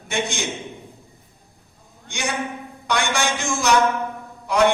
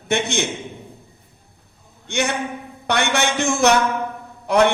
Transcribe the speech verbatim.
देखिए ये हम पाई बाई टू हुआ और